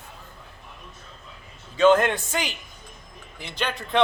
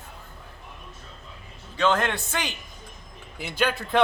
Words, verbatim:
Go ahead and seat the injector cover.